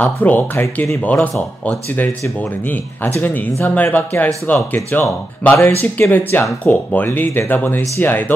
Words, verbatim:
앞으로 갈 길이 멀어서 어찌 될지 모르니 아직은 인사말밖에 할 수가 없겠죠. 말을 쉽게 뱉지 않고 멀리 내다보는 시야에도